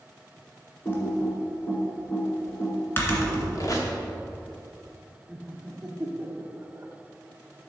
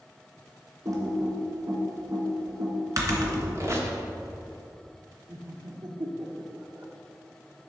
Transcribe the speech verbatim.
(no speech)